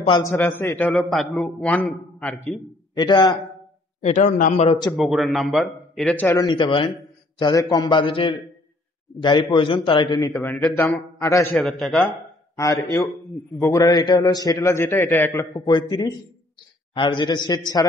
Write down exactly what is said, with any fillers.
Pulsar আছে, এটা হলো পাগলু ওয়ান আর কি। এটা এটার নাম্বার হচ্ছে বগুড়ার নাম্বার, এটা চাইলেও নিতে পারেন। যাদের কম বাজেটের গাড়ি প্রয়োজন তারা এটা নিতে পারেন। এটার দাম আটাশি হাজার টাকা। আর বগুড়ার এটা হলো সেটলা যেটা, এটা এক লক্ষ পঁয়ত্রিশ। আর যেটা সেট ছাড়া